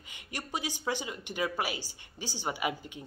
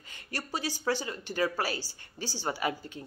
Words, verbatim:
You put this person to their place. This is what I'm picking